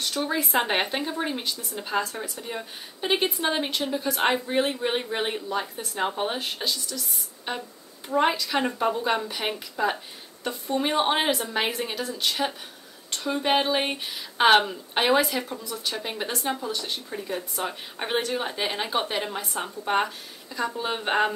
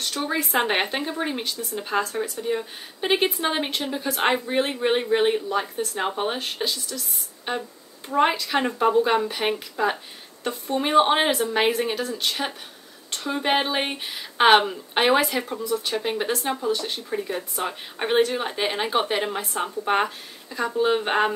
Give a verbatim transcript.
Strawberry Sundae. I think I've already mentioned this in a past favourites video, but it gets another mention because I really, really, really like this nail polish. It's just a, a bright kind of bubblegum pink, but the formula on it is amazing. It doesn't chip too badly. Um, I always have problems with chipping, but this nail polish is actually pretty good, so I really do like that, and I got that in my sample bar a couple of um,